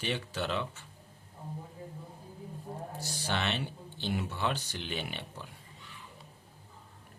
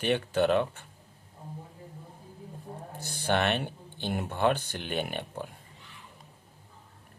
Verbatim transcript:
प्रत्येक तरफ sine inverse लेने पर